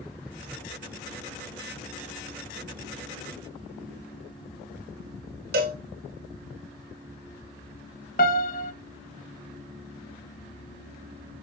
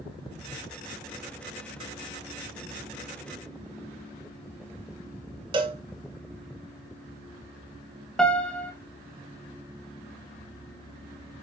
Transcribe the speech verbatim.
(no speech)